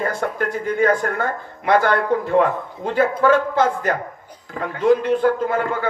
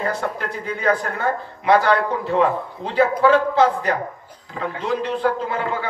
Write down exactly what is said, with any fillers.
ह्या सप्त्याची दिली असेल ना, माझं ऐकून ठेवा, उद्या परत पाच द्या आणि दोन दिवसात तुम्हाला बघा